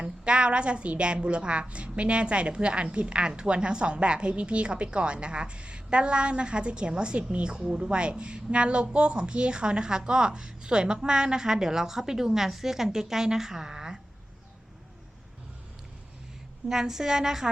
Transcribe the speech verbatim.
เก้าราชสีแดนบุรพาไม่แน่ใจเดี๋ยวเพื่ออ่านผิดอ่านทวนทั้งสองแบบให้พี่ๆเขาไปก่อนนะคะด้านล่างนะคะจะเขียนว่าสิทธิ์มีครูด้วยงานโลโก้ของพี่เขานะคะก็สวยมากๆนะคะเดี๋ยวเราเข้าไปดูงานเสื้อกันใกล้ๆนะคะงานเสื้อนะคะ